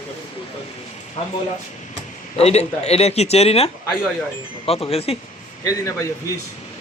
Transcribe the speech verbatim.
हम बोला এটা কি চেরি না? আইও আইও আইও কত কেজি? কেজি না ভাইয়া বিশ।